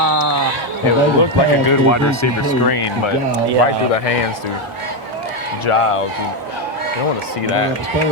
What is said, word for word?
It looked like a good wide receiver screen, but yeah. right through the hands to Giles. You don't want to see that.